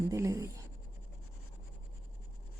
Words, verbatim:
ได้เลย